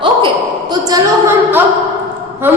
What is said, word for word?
okay, तो चलो हम अब हम